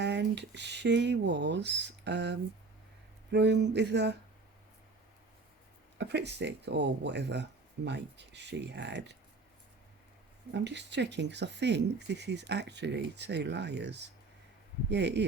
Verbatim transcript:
and she was um, gluing with a, a Pritt stick or whatever make she had. I'm just checking because I think this is actually two layers. Yeah, it is.